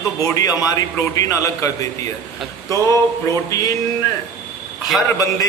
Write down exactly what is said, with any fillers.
तो बॉडी हमारी प्रोटीन अलग कर देती है। तो प्रोटीन हर बंदे